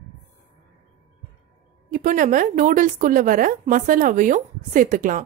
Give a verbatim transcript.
இப்போ நம்ம நூடுல்ஸ்குள்ள வர மசாலாவையும் சேர்த்துக்கலாம்.